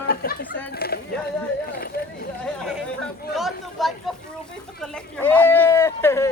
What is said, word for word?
Yeah, yeah, yeah. Go to Bank of Ruby to collect your money.